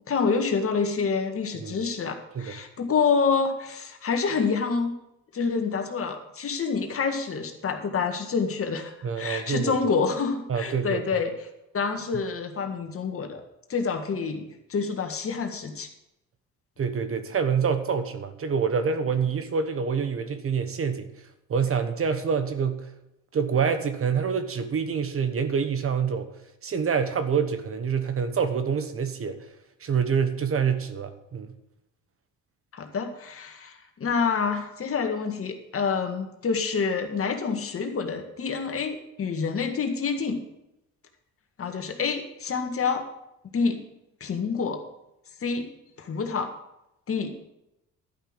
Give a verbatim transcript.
看来我又学到了一些历史知嗯，识啊。是的。不过还是很遗憾哦，就是你答错了。其实你一开始是答的答案是正确的，嗯，哦，是中国。中国。啊，对对对。对对，当然是发明于中国的，最早可以追溯到西汉时期。对对对，蔡伦造造纸嘛，这个我知道，但是我你一说这个，我就以为这题有点陷阱。我想你既然说到这个，这古埃及可能他说的纸不一定是严格意义上那种现在差不多的纸，可能就是他可能造出的东西，那写是不是就是就算是纸了？嗯好的，那接下来一个问题，嗯，就是哪种水果的 D N A 与人类最接近？然后就是 A 香蕉，B 苹果，C 葡萄，D